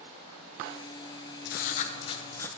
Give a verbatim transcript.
(no speech)